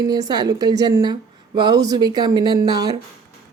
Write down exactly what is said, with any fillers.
يسألك الجنة وأعوذ بك من النار.